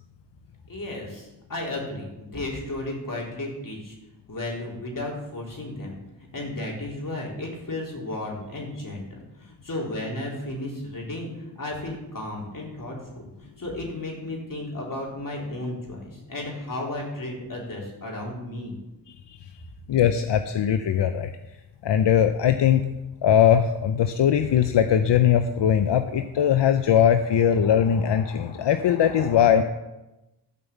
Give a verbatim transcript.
Yes, I agree. Their story quietly teach value without forcing them, and that is why it feels warm and gentle. So when I finish reading, I feel calm and thoughtful. So it make me think about my own choice and how I treat others around me. Yes, absolutely, you are right. And uh, I think uh, the story feels like a journey of growing up. It uh, has joy, fear, learning, and change. I feel that is why